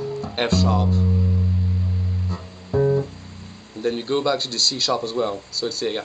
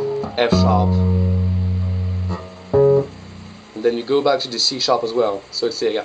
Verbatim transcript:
F sharp, and then you go back to the C sharp as well. So it's a